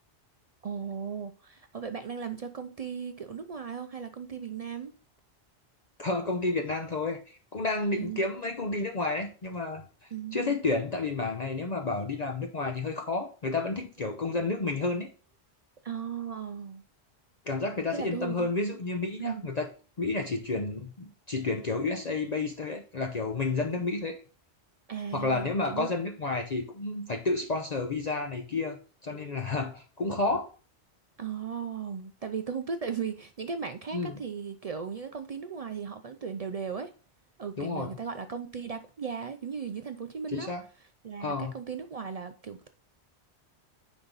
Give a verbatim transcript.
Ồ, ờ, vậy bạn đang làm cho công ty kiểu nước ngoài không hay là công ty Việt Nam? Ờ, công ty Việt Nam thôi, cũng đang Ừ. định kiếm mấy công ty nước ngoài đấy, nhưng mà Ừ. chưa thấy tuyển, tại vì mảng này nếu mà bảo đi làm nước ngoài thì hơi khó, người ta vẫn thích kiểu công dân nước mình hơn ấy. Ờ, Cảm giác người ta thế sẽ là yên tâm tôi. hơn, ví dụ như Mỹ Ừ. nhá, người ta Mỹ là chỉ tuyển chỉ tuyển kiểu u ét a based thôi ấy, là kiểu mình dân nước Mỹ thôi ấy. À, Hoặc là nếu mà có kiểu dân nước ngoài thì cũng phải tự sponsor visa này kia, cho nên là cũng khó. ồ, tại vì tôi không biết, tại vì những cái mảng khác á, Ừ, thì kiểu những cái công ty nước ngoài thì họ vẫn tuyển đều đều ấy. Ừ, đúng kiểu người rồi, ta gọi là công ty đa quốc gia ấy, giống như dưới thành phố Hồ Chí Minh chính đó, xác. là các Ờ, công ty nước ngoài là kiểu